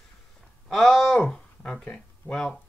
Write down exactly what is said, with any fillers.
Oh, okay. Well,